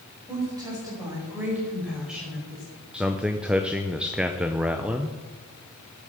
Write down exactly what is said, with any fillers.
Both testifying great compassion of his. Something touching this Captain Ratlin?